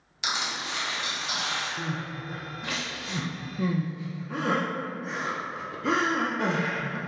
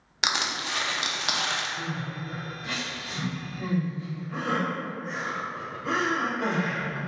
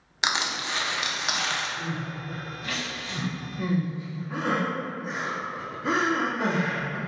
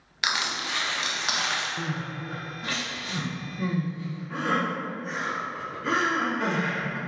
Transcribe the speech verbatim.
(no speech)